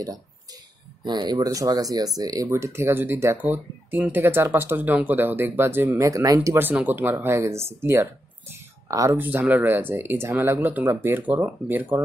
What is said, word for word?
এটা হ্যাঁ এই বইটা তো সবার কাছেই আছে। এই বইটির থেকে যদি দেখো তিন থেকে চার পাঁচটা যদি অঙ্ক দেখো দেখবা যে ম্যাক নাইনটি পার্সেন্ট অঙ্ক তোমার হয়ে গেছে ক্লিয়ার। আরও কিছু ঝামেলা রয়ে আছে, এই ঝামেলাগুলো তোমরা বের করো, বের করো